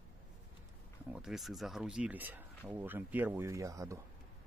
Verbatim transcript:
Вот весы загрузились. Ложим первую ягоду.